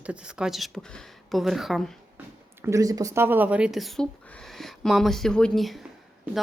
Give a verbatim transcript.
Ти це скачеш по, по верхам. Друзі, поставила варити суп. Мама сьогодні